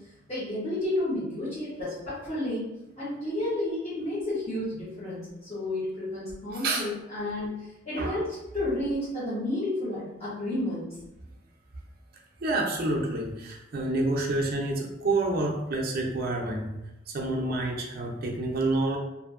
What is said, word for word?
The ability to negotiate respectfully and clearly, it makes a huge difference. So it prevents conflict and it helps to reach uh, the meaningful ag- agreements. Yeah, absolutely. Uh, negotiation is a core workplace requirement. Someone might have technical knowledge